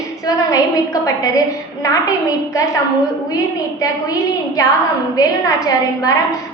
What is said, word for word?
சிவகங்கை மீட்கப்பட்டது. நாட்டை மீட்க தம் உயிர் நீத்த குயிலின் தியாகம், வேலுநாச்சியாரின் வரம்,